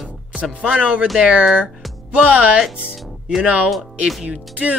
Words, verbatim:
some fun over there. But, you know, if you do